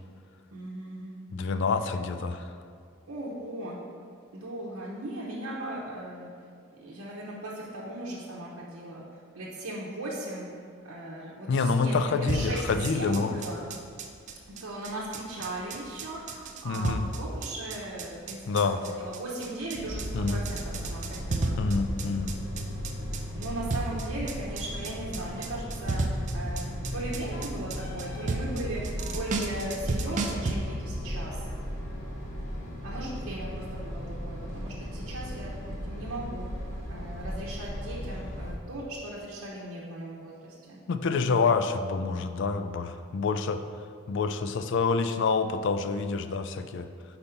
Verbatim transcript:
двенадцать где-то. Ого, долго. Не, меня, э, я, наверно, в классе втором уже сама ходила. Лет семь восемь, э, вот Не, ну мы-то нет, лет ходили шесть ходили, семь ну было. То на нас кричали ещё, а Мгм. потом уже, если Да. там было восемь девять, уже сто Мгм. процентов сама ходила. Мгм, мгм. Но на самом деле, конечно, я не знаю, мне кажется, э, то ли время было такое, то ли вы были более серьёзны, чем какие-то сейчас. А может, время просто было другое. Потому что сейчас я, допустим, не могу, э, разрешать детям, э, то, что разрешали мне в моём возрасте. Ну, переживаешь, как бы, может, да, как бы больше больше со своего личного опыта уже видишь, да, всякие